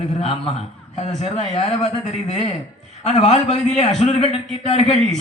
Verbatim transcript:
ஆமா அது சரிதான். யாரை பார்த்தா தெரியுது அந்த வால் பகுதியிலே அசுரர்கள் நிற்கின்றார்கள்.